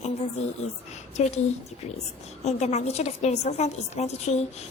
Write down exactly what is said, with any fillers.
and the Z is thirty degrees. And the magnitude of the resultant is twenty-three